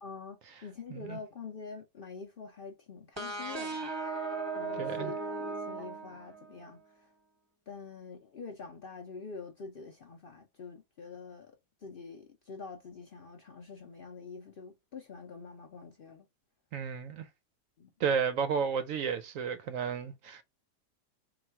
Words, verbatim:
嗯，以前觉得嗯逛街买衣服还挺开心的，有新，OK，新衣服啊怎么样？但越长大就越有自己的想法，就觉得自己知道自己想要尝试什么样的衣服，就不喜欢跟妈妈逛街了。嗯，对，包括我自己也是，可能。